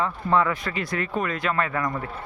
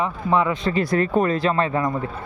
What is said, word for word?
महाराष्ट्र केसरी कोळेच्या मैदानामध्ये.